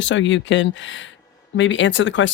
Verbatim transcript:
so you can maybe answer the question